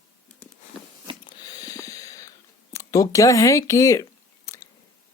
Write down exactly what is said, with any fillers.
तो क्या है कि